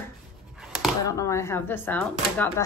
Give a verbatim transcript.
I don't know why I have this out. I got the